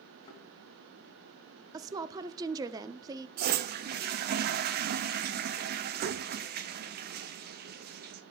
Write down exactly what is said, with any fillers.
A small pot of ginger, then, please.